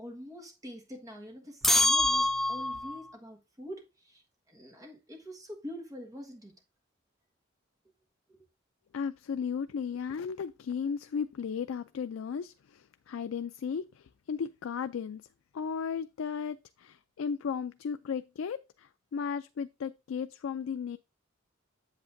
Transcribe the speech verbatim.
almost taste it now. You know, the summer was always about food, and, and it was so beautiful, wasn't it? Absolutely, and the games we played after lunch, hide and seek in the gardens, or that impromptu cricket match with the kids from the